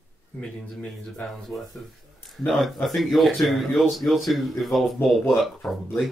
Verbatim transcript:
millions and millions of pounds worth of. No, I, I think your two, yours, your two involve more work probably.